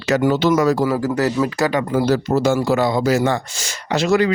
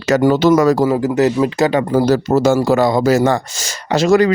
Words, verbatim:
Card নতুনভাবে কোনো কিন্তু অ্যাডমিট কার্ড আপনাদের প্রদান করা হবে না। আশা করি